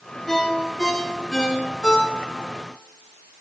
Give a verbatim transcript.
(no speech)